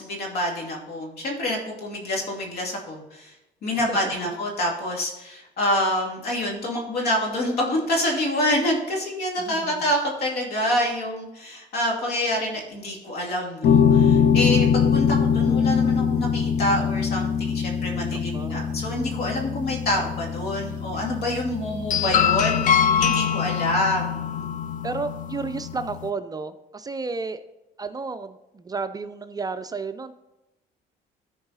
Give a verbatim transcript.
binaba din ako. Siyempre nagpupumiglas-pumiglas ako, minaba din ako tapos, um, ayun tumakbo na ako dun papunta sa liwanag kasi nga nakakatakot talaga yung, ah, pangyayari na hindi ko alam 'no. Eh, pagpunta ko dun wala naman akong nakita or something, siyempre madilim nga. So hindi ko alam kung may tao ba dun o ano ba yun, mumu ba yun, hindi ko alam. Pero curious lang ako 'no, kasi ano, grabe yung nangyari sa'yo nun.